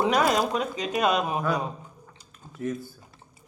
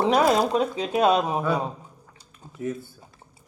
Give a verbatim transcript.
না এরকম করে কেটে আর চিপস